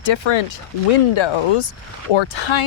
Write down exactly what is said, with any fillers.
different windows or tiny